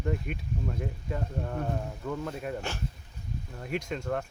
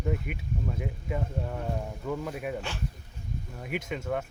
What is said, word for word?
the heat म्हणजे त्या ड्रोनमध्ये काय झालं, हीट सेन्सर असलं